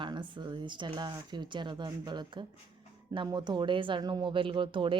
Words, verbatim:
ಕಾಣಿಸ್ತದೆ ಇಷ್ಟೆಲ್ಲ ಫ್ಯೂಚರ್ ಅದ ಅಂದ ಬಳಕ ನಮ್ಮ ಥೋಡೆ ಸಣ್ಣ ಮೊಬೈಲ್ಗಳು ಥೋಡೆ